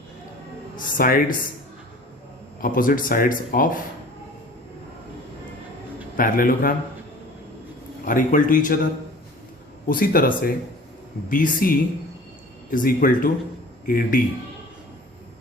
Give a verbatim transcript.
sides, opposite sides of parallelogram are equal to each other. उसी तरह से B C is equal to A D.